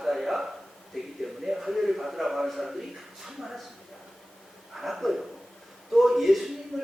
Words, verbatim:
받아야 되기 때문에 할례를 받으라고 하는 사람들이 참 많았습니다. 많았고요. 또 예수님을